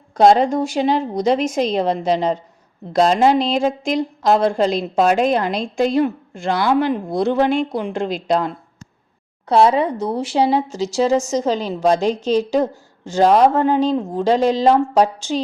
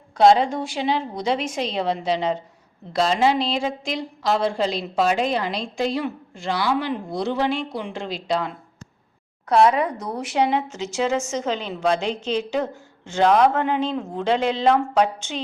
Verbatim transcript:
கரதூஷணர் உதவி செய்ய வந்தனர். கன நேரத்தில் அவர்களின் படை அனைத்தையும் ராமன் ஒருவனே கொன்றுவிட்டான். கரதூஷண திரிச்சரசுகளின் வதை கேட்டு ராவணனின் உடலெல்லாம் பற்றி